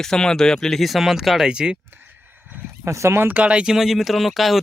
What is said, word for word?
समांत आहे आपल्याला ही समांत काढायची. समांत काढायची म्हणजे मित्रांनो काय होतं